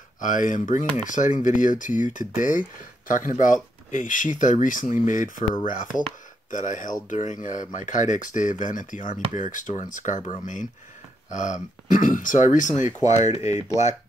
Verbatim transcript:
I am bringing an exciting video to you today talking about a sheath I recently made for a raffle that I held during uh, my Kydex Day event at the Army Barracks store in Scarborough, Maine. Um, so I recently acquired a black